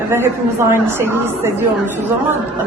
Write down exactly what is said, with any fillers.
ve hepimiz aynı şeyi hissediyormuşuz ama